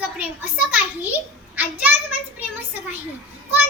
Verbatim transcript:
प्रेम असं काही, आजी आजोबांचं प्रेम असं काही. कोण